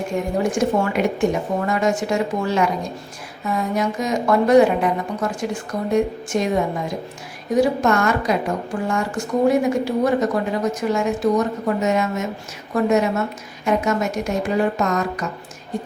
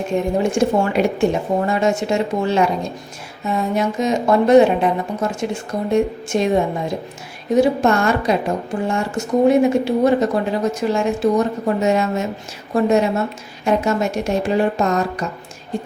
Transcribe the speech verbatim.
കയറി വിളിച്ചിട്ട് ഫോൺ എടുത്തില്ല. ഫോൺ അവിടെ വെച്ചിട്ട് ഒരു പൂളിലിറങ്ങി. ഞങ്ങൾക്ക് ഒൻപത് പേര് ഉണ്ടായിരുന്നു. അപ്പം കുറച്ച് ഡിസ്കൗണ്ട് ചെയ്ത് തന്നവർ. ഇതൊരു പാർക്ക് കേട്ടോ. പിള്ളേർക്ക് സ്കൂളിൽ നിന്നൊക്കെ ടൂറൊക്കെ കൊണ്ടുവരാം, കൊച്ചു പിള്ളേരെ ടൂറൊക്കെ കൊണ്ടുവരാൻ കൊണ്ടുവരുമ്പം ഇറക്കാൻ പറ്റിയ ടൈപ്പിലുള്ളൊരു പാർക്കാണ്.